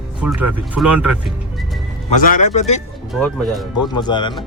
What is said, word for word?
Full traffic, full on traffic. मजा आ रहा है प्रतीक? बहुत मजा आ रहा है, बहुत मजा आ रहा है ना।